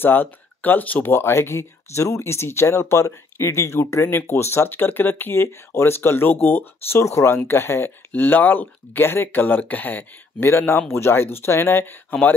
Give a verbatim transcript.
साथ कल सुबह आएगी। जरूर इसी चैनल पर ईडीयू ट्रेनिंग को सर्च करके रखिए और इसका लोगो सुर्ख रंग का है, लाल गहरे कलर का है। मेरा नाम मुजाहिद हुसैन है। हमारे